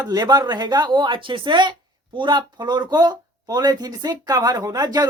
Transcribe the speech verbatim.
Labour रहेगा वो अच्छे से पूरा फ्लोर को पॉलीथीन से कवर होना जरूरी।